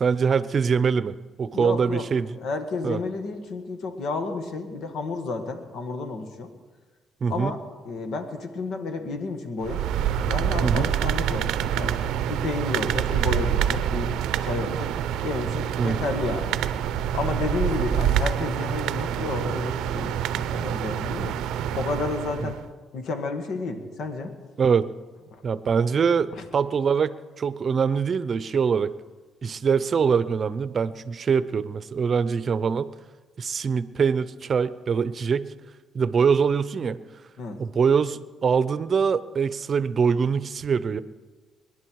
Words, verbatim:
Sence herkes yemeli mi? O Yok konuda bir yok. şey değil. Herkes Ha. yemeli değil çünkü çok yağlı bir şey. Bir de hamur zaten. Hamurdan oluşuyor. Hı hı. Ama e, ben küçüklüğümden beri hep yediğim için boya. Ben de Hı artık hı. alışkanlık var. Bir peynir olacak, bir boya olacak, bir çay olacak. Benim için Hı. yeterli yani. Ama dediğim gibi yani herkes yemeli değil. Yok, öyle bir şey değil. Bence o kadar da zaten mükemmel bir şey değil. Sence? Evet. Ya bence tat olarak çok önemli değil de şey olarak işlevsel olarak önemli. Ben çünkü şey yapıyorum mesela öğrenciyken falan simit, peynir, çay ya da içecek bir de boyoz alıyorsun ya. Hı. O boyoz aldığında ekstra bir doygunluk hissi veriyor.